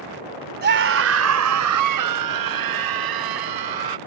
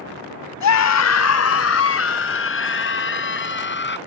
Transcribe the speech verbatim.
(no speech)